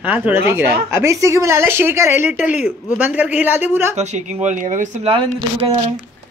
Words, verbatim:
हाँ थोड़ा सा गिरा है। अबे इससे क्यों मिला? शेकर है लिटरली, वो बंद करके हिला दे पूरा। तो शेकिंग बॉल नहीं है, इससे मिला लेंगे। देखो क्या जा रहा है।